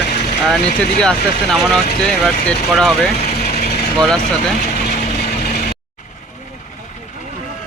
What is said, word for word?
আর নিচের দিকে আস্তে আস্তে নামানো হচ্ছে, এবার সেট করা হবে গলার সাথে।